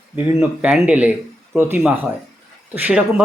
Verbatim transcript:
বিভিন্ন প্যান্ডেলে প্রতিমা হয়। তো সেরকমভাবে